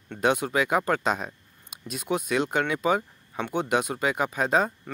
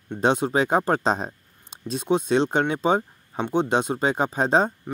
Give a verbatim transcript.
दस रुपये का पड़ता है, जिसको सेल करने पर हमको दस रुपये का फ़ायदा